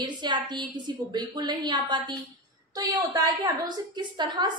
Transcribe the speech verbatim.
देर से आती है, किसी को बिल्कुल नहीं आ पाती। तो ये होता है कि हमें उसे किस तरह